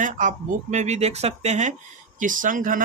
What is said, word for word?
आप बुक में भी देख सकते हैं कि संघ